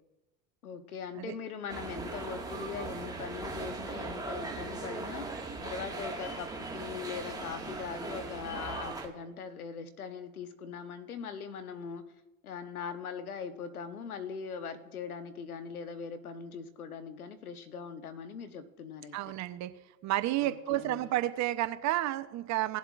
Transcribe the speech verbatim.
Okay. అంటే అదే. మీరు మనం ఎంత ఒత్తిడిగా ఎన్ని పనులు చేసినా, ఎంత ఇబ్బంది పడినా తర్వాత ఒక కప్ టీ లేదా కాఫీ తాగి ఒక అర్ధగంట రె రెస్ట్ అనేది తీసుకున్నామంటే మళ్ళీ మనము ఆహ్, నార్మల్‌గా అయిపోతాము. మళ్ళీ వర్క్ చేయడానికి గానీ, లేదా వేరే పనులు చూసుకోవడానికి గానీ ఫ్రెష్‌గా ఉంటామని మీరు చెప్తున్నారయితే. అవునండి. మరీ ఎక్కువ ఓకే శ్రమ అండి. పడితే గనక ఇంకా మ